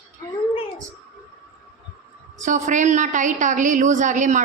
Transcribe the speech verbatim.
so ಫ್ರೇಮ್ನ tight ಆಗಲಿ loose ಆಗಲಿ ಮಾಡಿ